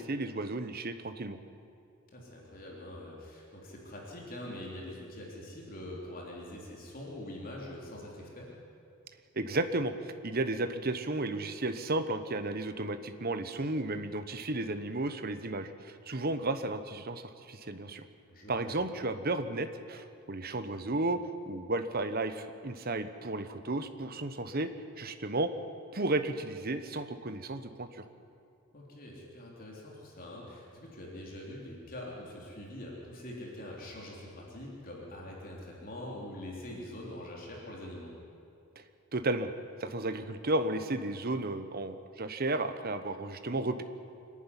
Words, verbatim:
laisser les oiseaux nicher tranquillement. Ah, c'est incroyable, hein, heu, donc c'est pratique, hein, mais il y a des outils accessibles, heu, pour analyser ces sons ou images, heu, sans être expert? Exactement. Il y a des applications et logiciels simples hein, qui analysent automatiquement les sons ou même identifient les animaux sur les images, souvent grâce à l'intelligence artificielle, bien sûr. Je Par vois. exemple, tu as BirdNet pour les chants d'oiseaux ou Wildlife Inside pour les photos, pour sont censés justement pour être utilisés sans reconnaissance de pointure. OK, super intéressant tout ça, hein. Est-ce que tu as déjà vu des cas où ce suivi a poussé quelqu'un à changer ses pratiques, comme arrêter un traitement ou laisser une zone en jachère pour les animaux? Totalement. Certains agriculteurs ont laissé des zones euh, en jachère après avoir justement repéré